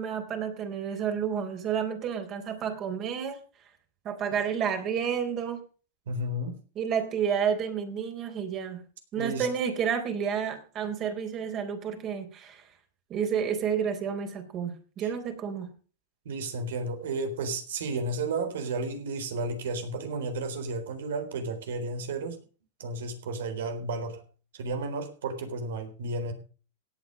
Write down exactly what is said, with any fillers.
me da para tener esos lujos, solamente me alcanza para comer, para pagar el arriendo Ujú. y las actividades de mis niños y ya. No estoy ni Listo. siquiera afiliada a un servicio de salud porque ese, ese desgraciado me sacó. Yo no sé cómo. Listo, entiendo. Eh, pues sí, en ese lado, pues ya li- listo, la liquidación patrimonial de la sociedad conyugal, pues ya quedaría en ceros. Entonces, pues ahí ya el valor sería menor porque pues no hay bienes